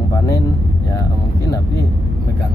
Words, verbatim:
panen ya mungkin tapi megang